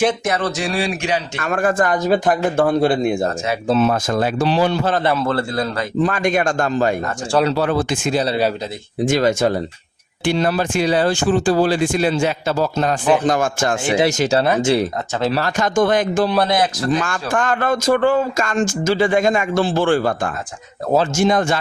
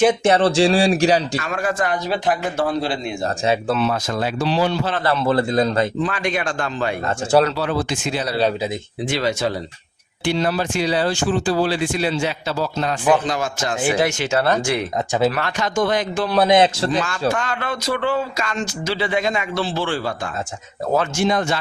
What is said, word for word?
তেরো genuine guarantee আমার কাছে আসবে থাকবে দহন করে নিয়ে যাবে। আচ্ছা একদম মাশাআল্লাহ একদম মন ভরা দাম বলে দিলেন ভাই, মাটি কাটা দাম ভাই। আচ্ছা চলেন পরবর্তী সিরিয়ালের গাবিটা দেখি। জি ভাই চলেন। তিন নাম্বার সিরিয়ালের শুরুতে বলে দিছিলেন যে একটা বকনা আছে, বকনা বাচ্চা আছে, এটাই সেটা না? জি। আচ্ছা ভাই মাথা তো ভাই একদম মানে একশো, মাথাটাও ছোট, কান দুটো দেখেন একদম বড়ই পাতা। আচ্ছা অরিজিনাল